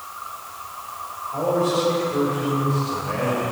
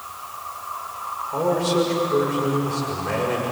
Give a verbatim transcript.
Our Sunni Persians demand